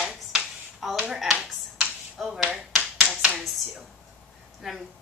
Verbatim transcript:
x all over x over x minus two. And I'm